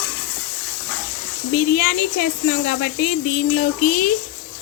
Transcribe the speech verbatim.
బిర్యానీ చేస్తున్నాం కాబట్టి దీనిలోకి